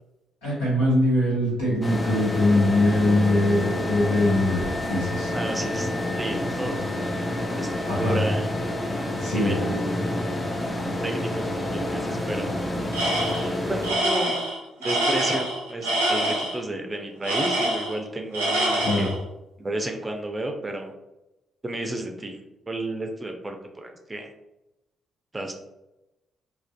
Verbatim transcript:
Hay, hay más nivel técnico que un nivel de, de, de análisis. Ah, sí, es de todo. Estructura, Ajá. nivel Sí. técnico, entonces, pero tampoco desprecio este, los equipos de, de mi país. Digo, igual tengo una que de vez en cuando veo, pero ¿qué me dices de ti? ¿Cuál es tu deporte por el que estás